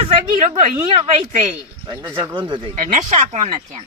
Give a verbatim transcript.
સગી રગો અહીંયા વઈ થઈ. નશા કોણ થઈ? નશા કોણ છે?